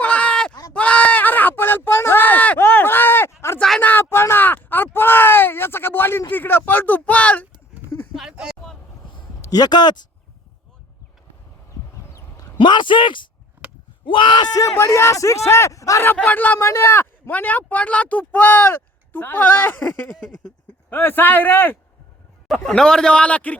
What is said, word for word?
पळाय पळाय अरे आपल्याला पळणार पळाय अरे जाय ना पळ ना अरे पळाय याचा काय बॉलिंग की इकडे पळ तू पळ एकच मार सिक्स वाह से बढ़िया सिक्स है अरे पडला मन्या मन्या पडला तू पळ तू पळ ए साय रे नवरदेव आला क्रिकेट